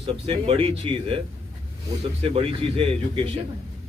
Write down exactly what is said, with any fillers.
सबसे बड़ी चीज है वो सबसे बड़ी चीज है एजुकेशन।